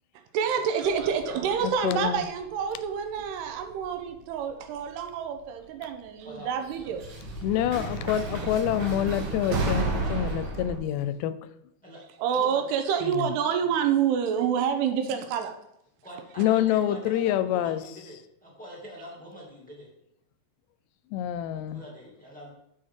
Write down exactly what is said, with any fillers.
te te te te so baba yang ko to wana amori to to longo kadang da video no akon akola mola to to la kana diara tok. Oh, okay, so you were the only one who who were having different color. No, no, three of us. Uh.